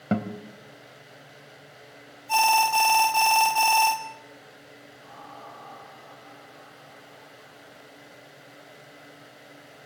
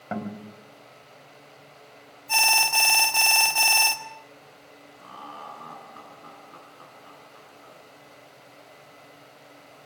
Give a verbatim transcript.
(no speech)